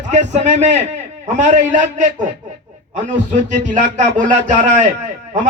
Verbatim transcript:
आज के समय में हमारे इलाके को अनुसूचित इलाका बोला जा रहा है।